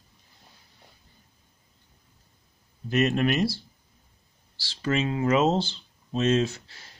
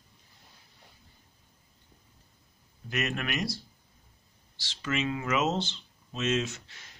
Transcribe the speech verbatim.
Vietnamese spring rolls with